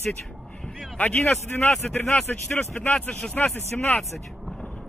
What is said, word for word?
одиннадцать, двенадцать, тринадцать, четырнадцать, пятнадцать, шестнадцать, семнадцать.